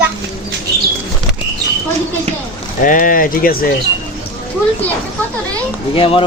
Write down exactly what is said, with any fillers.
হ্যাঁ ঠিক আছে। ফুল প্লেট কত রে?